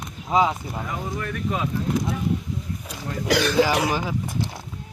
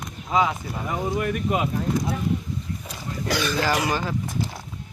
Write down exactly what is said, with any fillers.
হ্যাঁ আছে ভাই ওর ওই দিক কর এই যে আমার